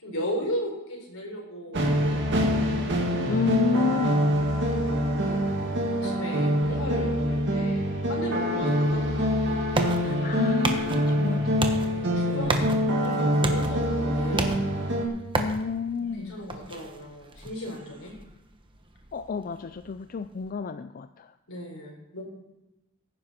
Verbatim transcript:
좀 여유롭게 지내려고 아침에 뭔가를 먹는데 하늘을 괜찮은 것 같더라고요. 심심할 적에. 어, 어, 맞아요. 저도 좀 공감하는 것 같아요. 네. 뭐